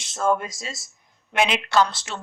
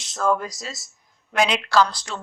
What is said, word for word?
services when it comes to